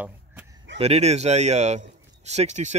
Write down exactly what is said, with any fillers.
But it is a uh, sixty-six